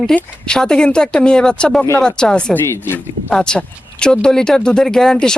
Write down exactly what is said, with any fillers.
সাথে কিন্তু একটা মেয়ে বাচ্চা বকনা বাচ্চা আছে। জি জি জি। আচ্ছা, চোদ্দ লিটার দুধের গ্যারান্টি